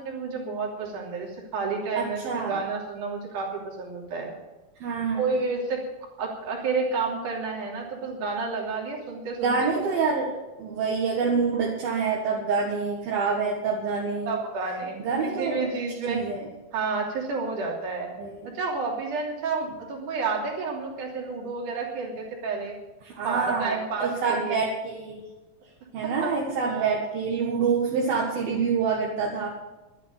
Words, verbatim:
गाने मुझे बहुत पसंद है, जैसे खाली टाइम में अच्छा। गाना सुनना मुझे काफी पसंद होता है। हाँ कोई हाँ। ऐसे अ- अकेले काम करना है ना, तो बस गाना लगा लिया, सुनते सुनते गाने तो बस। यार वही, अगर मूड अच्छा है तब गाने, खराब है तब गाने। सब गाने गाने किसी तो भी अच्छी चीज में, चीज है। हाँ अच्छे से हो जाता है। वही। अच्छा हॉबीज है, अच्छा हम- तुमको याद है कि हम लोग कैसे लूडो वगैरह खेलते थे पहले, टाइम हाँ, एक पास के साथ लिए। बैठ के, है ना, एक साथ बैठ हाँ के लूडो, उसमें सांप सीढ़ी भी हुआ करता था।